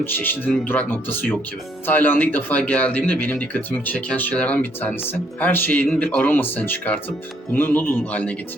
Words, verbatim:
çeşidinin bir durak noktası yok gibi. Tayland'a ilk defa geldiğimde benim dikkatimi çeken şeylerden bir tanesi, her şeyin bir aromasını çıkartıp bunu noodle haline getirmek.